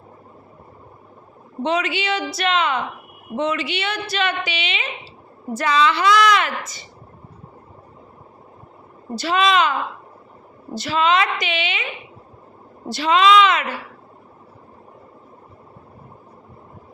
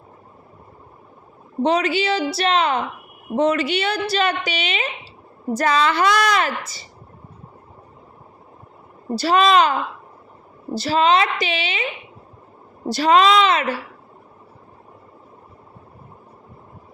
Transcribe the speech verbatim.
বর্গীয় জ বর্গীয় জতে জাহাজ। ঝ ঝতে ঝড়।